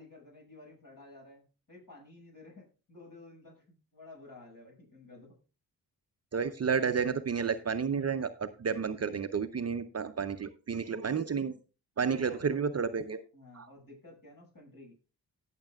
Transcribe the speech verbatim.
करते रहे कि भाई फ्लड आ जा रहा है, भाई पानी ही नहीं दे रहे दो दो दिन तक, बड़ा बुरा हाल है भाई उनका। तो तो भाई फ्लड आ जाएगा तो पीने लायक पानी ही नहीं रहेगा, और डैम बंद कर देंगे तो भी पीने पा, पानी के पीने के लिए पानी चाहिए, पानी के लिए तो फिर भी वो तड़पेंगे। हाँ, और दिक्कत क्या है ना उस कंट्री की,